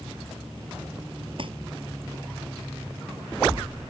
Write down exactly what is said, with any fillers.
(no speech)